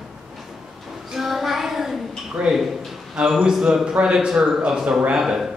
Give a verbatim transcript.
The lion. Great. Uh, who's the predator of the rabbit?